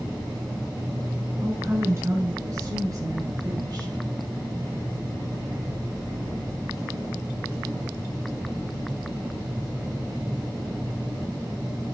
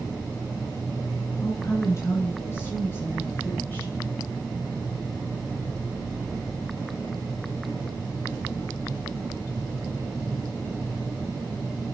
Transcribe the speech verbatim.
I'll come and tell you as soon as I am finished.